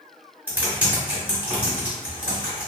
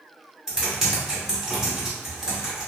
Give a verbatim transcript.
(no speech)